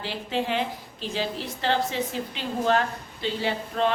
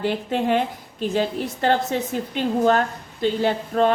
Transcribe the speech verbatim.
देखते हैं कि जब इस तरफ से शिफ्टिंग हुआ तो इलेक्ट्रॉन